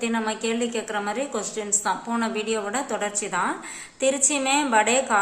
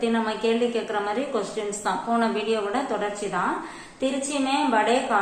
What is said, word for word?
நம்ம கேள்வி கேட்குற மாதிரி கொஸ்டின்ஸ் தான், போன வீடியோவோட தொடர்ச்சி தான். திருச்சி में बड़े